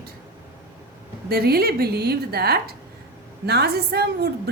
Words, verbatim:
They really believed that Nazism would